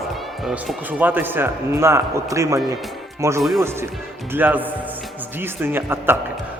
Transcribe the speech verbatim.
сфокусуватися на отриманні можливості для здійснення атаки.